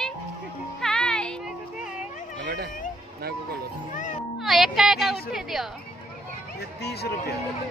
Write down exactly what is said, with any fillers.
हाय बेटा ना को बोलो हां एका एका उठे दियो ये तीस रुपया